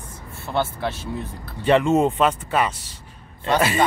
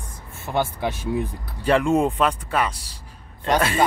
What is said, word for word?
Fast Cash Music. Jaluo Fast Cash. Fast Cash.